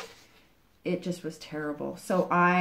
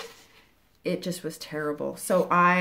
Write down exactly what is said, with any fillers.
it just was terrible. So I